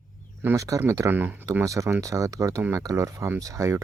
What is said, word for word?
नमस्कार मित्रांनो, तुम्हा सर्वांचं स्वागत करतो मॅकलवर फार्म्स हा यूट्यूब